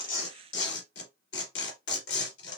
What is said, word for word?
(no speech)